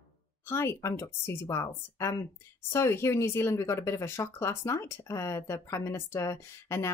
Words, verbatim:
Hi, I'm Doctor Susie Wiles. Um, so here in New Zealand, we got a bit of a shock last night. Uh, the Prime Minister announced